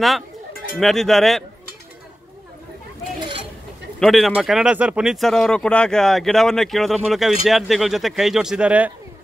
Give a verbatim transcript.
ಮೆರೆದಿದ್ದಾರೆ ನೋಡಿ. ನಮ್ಮ ಕನ್ನಡ ಸರ್ ಪುನೀತ್ ಸರ್ ಅವರು ಕೂಡ ಗಿಡವನ್ನು ಕೀಳೋದ್ರ ಮೂಲಕ ವಿದ್ಯಾರ್ಥಿಗಳ ಜೊತೆ ಕೈ ಜೋಡಿಸಿದ್ದಾರೆ.